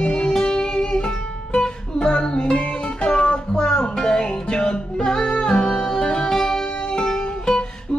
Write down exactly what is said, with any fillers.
มันไม่มีข้อความในจดหมาย